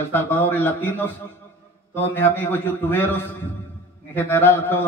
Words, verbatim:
El Salvador y latinos, todos mis amigos youtuberos, en general, todos